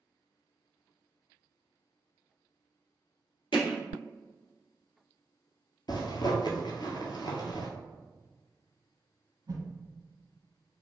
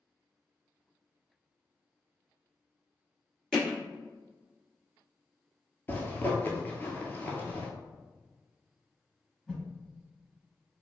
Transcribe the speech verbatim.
(no speech)